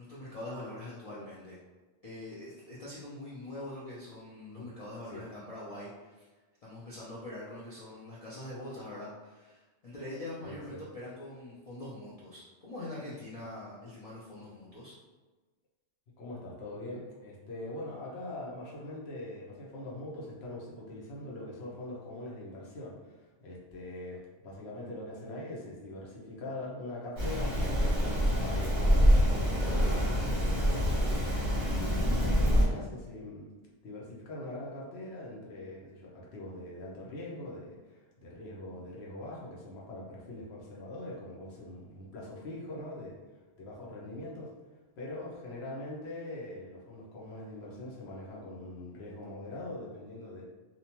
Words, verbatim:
Los mercados de valores actualmente. Eh, está siendo muy nuevo lo que son los mercados de valores acá en Paraguay. Estamos empezando a operar con lo que son las casas de bolsa, ¿verdad? Entre ellas, Sí, mayormente sí. operan con fondos mutuos. ¿Cómo es en Argentina el tema de los fondos mutuos? ¿Cómo estás? ¿Todo bien? Este, bueno, acá mayormente los fondos mutuos están us- utilizando lo que son fondos comunes de inversión. Este, básicamente lo que hacen ahí es, es diversificar una cartera en varios fondos y lo que hace es im- diversificar una gran cartera entre, qué sé yo, activos de, de alto riesgo, de, de riesgo, de riesgo bajo, que son más para perfiles conservadores, como puede ser un, un plazo fijo, ¿no? de, de bajos rendimientos. Pero generalmente eh, los fondos comunes de inversión se manejan con un riesgo moderado dependiendo de